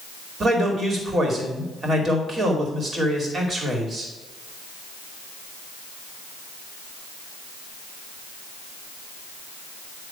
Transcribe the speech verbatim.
But I don't use poison, and I don't kill with mysterious X-rays.